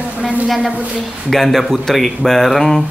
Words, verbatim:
Main ganda putri. Ganda putri bareng